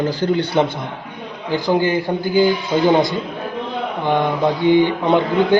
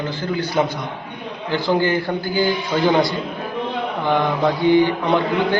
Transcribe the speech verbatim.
নসিরুল ইসলাম সাহেব, এর সঙ্গে এখান থেকে ছয়জন আছে, বাকি আমার গ্রুপে